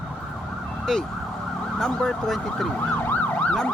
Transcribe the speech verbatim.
A. Number twenty-three.